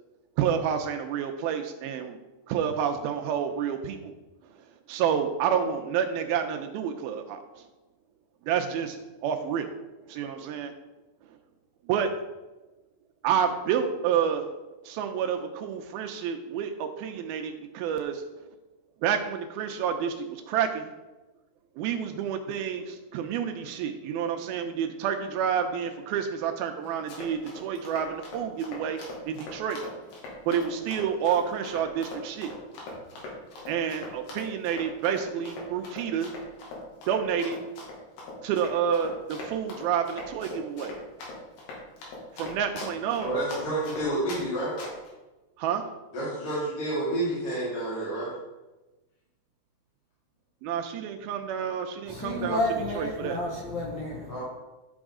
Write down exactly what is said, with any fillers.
Clubhouse ain't a real place and Clubhouse don't hold real people. So I don't want nothing that got nothing to do with Clubhouse. That's just off rip. See what I'm saying? But I've built uh, somewhat of a cool friendship with Opinionated because back when the Crenshaw district was cracking, we was doing things, community shit. You know what I'm saying? We did the turkey drive. Then for Christmas, I turned around and did the toy drive and the food giveaway in Detroit. But it was still all Crenshaw district shit. And Opinionated basically, through Keita, donated to the uh, the food drive and the toy giveaway. From that point on. Oh, that's the church you did with Didi, right? Huh? That's the church you did with Didi came down here, right? Nah, she didn't come down. She didn't come she down to Detroit for that. She wasn't there. Huh?